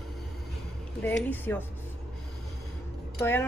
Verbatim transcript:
Deliciosos. Todavía no